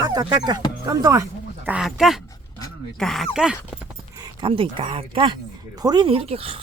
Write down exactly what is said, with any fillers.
까까 깜동아 까까 까까 깜동이 까까 보리는 이렇게